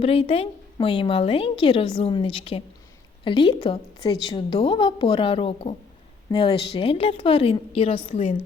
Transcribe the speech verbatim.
Добрий день, мої маленькі розумнички! Літо – це чудова пора року. Не лише для тварин і рослин,